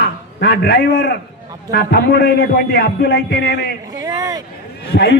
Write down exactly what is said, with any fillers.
నా డ్రైవర్ నా తమ్ముడైనటువంటి అబ్దుల్ అయితేనేమి